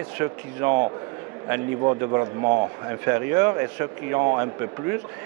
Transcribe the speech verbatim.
Ceux qui ont un niveau de développement inférieur et ceux qui ont un peu plus.